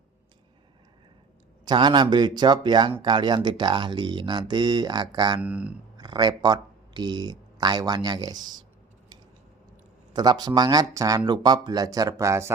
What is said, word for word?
Jangan ambil job yang kalian tidak ahli, nanti akan repot di Taiwannya guys. Tetap semangat, jangan lupa belajar bahasa